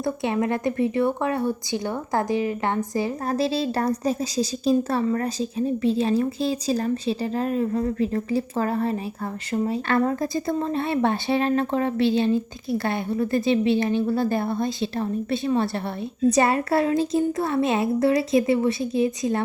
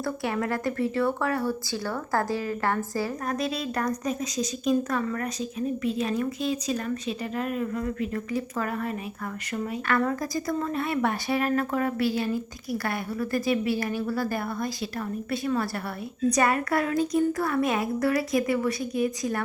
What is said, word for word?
তো ক্যামেরাতে ভিডিও করা হচ্ছিল তাদের ডান্সের। তাদের এই ডান্স দেখা শেষে কিন্তু আমরা সেখানে বিরিয়ানিও খেয়েছিলাম, সেটার আর ওইভাবে ভিডিও ক্লিপ করা হয় নাই খাওয়ার সময়। আমার কাছে তো মনে হয় বাসায় রান্না করা বিরিয়ানির থেকে গায়ে হলুদে যে বিরিয়ানিগুলো দেওয়া হয় সেটা অনেক বেশি মজা হয়, যার কারণে কিন্তু আমি এক দৌড়ে খেতে বসে গিয়েছিলাম।